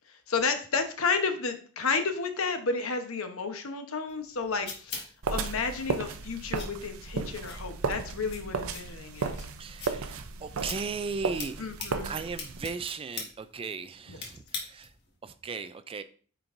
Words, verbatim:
So that's that's kind of the kind of with that, but it has the emotional tone. So like imagining a future with intention or hope. That's really what envisioning is. Okay, I envision. Okay, okay, okay.